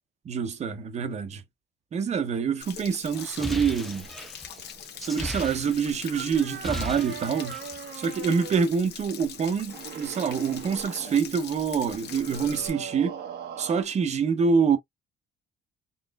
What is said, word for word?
Justo, é, é verdade. Mas é, velho, eu fico pensando sobre, sobre, sei lá, esses objetivos de, de trabalho e tal. Só que eu me pergunto o quão, sei lá, o quão satisfeito eu vou, eu, eu vou me sentir só atingindo